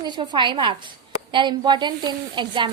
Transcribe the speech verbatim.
This for five marks. They are important in exam.